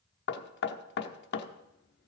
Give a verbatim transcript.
(no speech)